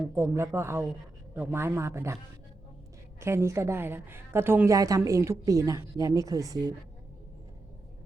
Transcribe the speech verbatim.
วงกลมแล้วก็เอาดอกไม้มาประดับแค่นี้ก็ได้แล้วกระทงยายทำเองทุกปีนะยายไม่เคยซื้อ